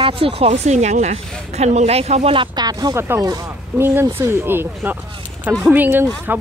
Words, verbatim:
การซื้อของซื้อยังนะคันบางได้เขาบ่รับการเขาก็ต้องมีเงินซื้อเองเนาะคันบ่มีเงินเขา